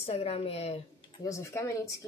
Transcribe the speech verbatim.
Instagram je Jozef Kamenický.